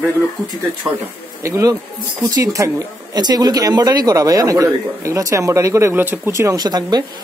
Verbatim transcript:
এগুলো কুচিতে ছয়টা, এগুলো কুচি থাকবে। আচ্ছা এগুলো কি এমব্রয়ডারি করা ভাইয়া নাকি? এগুলো হচ্ছে এমব্রয়ডারি করে, এগুলো হচ্ছে কুচির অংশ থাকবে।